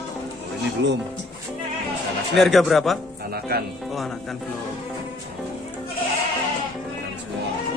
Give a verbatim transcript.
Oh, ini belum. Anakan. Ini harga berapa? Anakan. Oh, anakan belum.